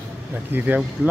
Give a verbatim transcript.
D'aquí deu